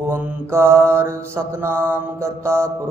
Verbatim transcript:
ओंकार सतनाम करता